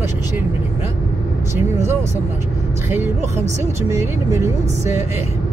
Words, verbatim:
عشرين مليون. ها سمعتوا وصلناش. تخيلوا خمسة وثمانين مليون سائح.